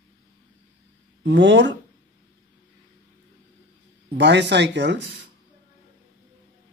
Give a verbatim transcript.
more bicycles